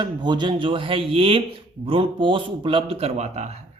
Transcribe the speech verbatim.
भोजन जो है ये भ्रूणपोष उपलब्ध करवाता है।